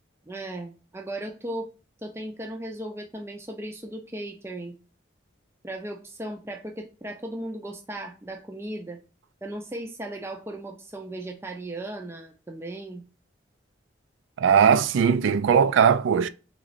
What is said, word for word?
É, agora eu tô, tô tentando resolver também sobre isso do catering, para ver opção, pra, porque para todo mundo gostar da comida, eu não sei se é legal pôr uma opção vegetariana também. Ah, sim, tem que colocar, poxa.